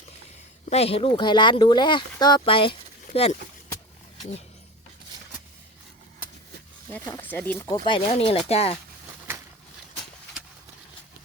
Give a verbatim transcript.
ไว้ให้ลูกให้หลานดูแลต่อไปเพื่อนนี่แม่ท้องจะดินกบไว้แล้วนี่แหละจ้า